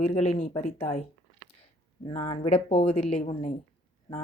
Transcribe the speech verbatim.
உயிர்களை நீ பறித்தாய். நான் விடப்போவதில்லை உன்னை.